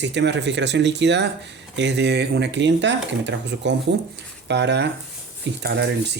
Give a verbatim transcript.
sistema de refrigeración líquida es de una clienta que me trajo su compu para instalar el sistema.